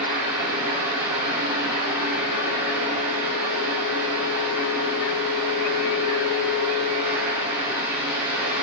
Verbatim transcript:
(no speech)